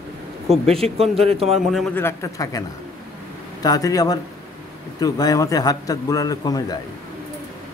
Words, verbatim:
খুব বেশিক্ষণ ধরে তোমার মনের মধ্যে রাগটা থাকে না, তাড়াতাড়ি আবার একটু গায়ে মাথায় হাত টাত বোলালে কমে যায়।